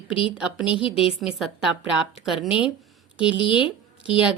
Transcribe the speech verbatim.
विपरीत अपने ही देश में सत्ता प्राप्त करने के लिए किया